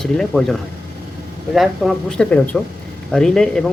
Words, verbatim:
Relay প্রয়োজন হয়। তো যাই হোক তোমরা বুঝতে পেরেছো রিলে এবং